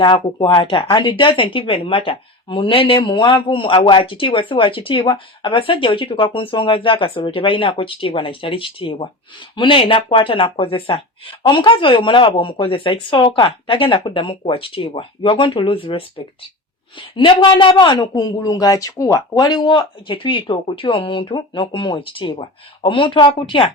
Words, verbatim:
akukwata, and it doesn't even matter munene muwanvu mu awachitibwa si wachitibwa. Abasajja wekituka ku nsonga z'akasolo tebalinaako kitiibwa na kitali kitiibwa. Munene nakwata nakozesa. Omukazi oyo mulaba bw'omukozesa ekisooka tagenda kuddamu kuwa kitiibwa. You are going to lose respect. Ne bw'anaaba wano kungulu ng'akikuwa waliwo kye tuyita okutya omuntu n'okumuwa ekitiibwa. Omuntu akutya